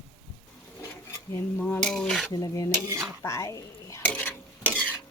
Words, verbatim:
Yan mga lods, nilagay na yung atay.